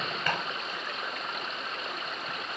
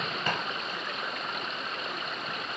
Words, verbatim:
(no speech)